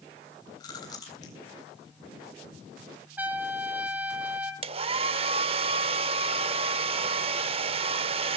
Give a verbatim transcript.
(no speech)